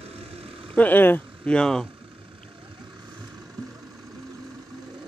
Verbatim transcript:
Uh-uh, no.